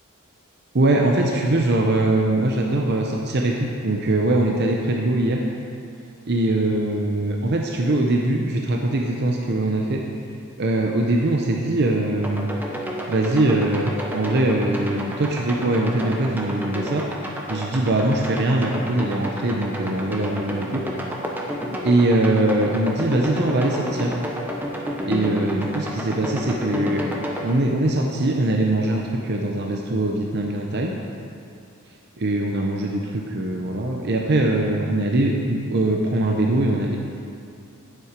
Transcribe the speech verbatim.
Ouais, en fait, si tu veux, genre, heu, moi j'adore, heu, sortir et tout, donc heu, ouais, on était allés près de l'eau hier et heu, en fait, si tu veux, au début, je vais te raconter exactement ce qu'on a fait. Heu, au début, on s'est dit, hem: «Vas-y, heu, en vrai, heu, toi tu fais quoi?» Et en fait, donc là, je lui ai demandé ça et j'ai dit: «Bah, moi je fais rien, ma copine elle est rentrée donc heu, on va la rejoindre un peu» et heu, on a dit: «Vas-y, viens, on va aller sortir» et heu, du coup, ce qui s'est passé, c'est qu'on est on est sortis, on est allés manger un truc, heu, dans un resto vietnamien thaï et on a mangé des trucs, heu, voilà et après, heu, on est allé, heu, prendre un vélo et on est allé